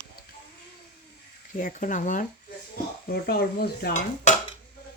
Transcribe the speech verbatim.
এখন আমার পুরোটা অলমোস্ট ডান।